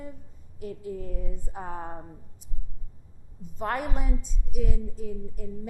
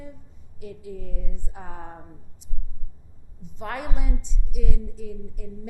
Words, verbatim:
It is um, violent in, in, in